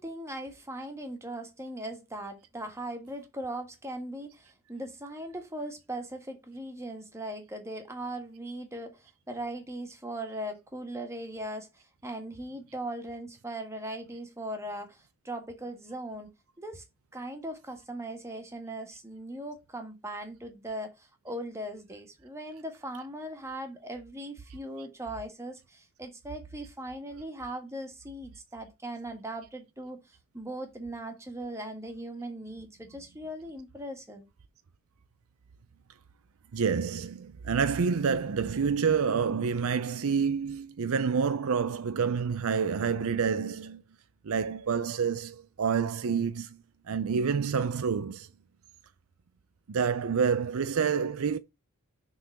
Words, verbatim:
thing I find interesting is that the hybrid crops can be designed for specific regions, like uh, there are wheat uh, varieties for uh, cooler areas and heat tolerance for varieties for uh, tropical zone. This kind of customization is new compared to the oldest days when the farmer had every few choices. It's like we finally have the seeds that can adapt it to both natural and the human needs, which is really impressive. Yes, and I feel that the future uh, we might see even more crops becoming hy- hybridized, like pulses, oil seeds, and even some fruits that were precise,